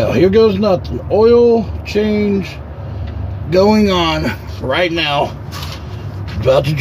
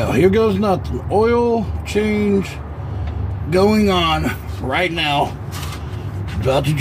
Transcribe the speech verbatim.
Now, here goes nothing. Oil change going on right now. About to